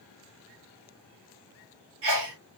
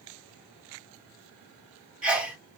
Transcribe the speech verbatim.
(no speech)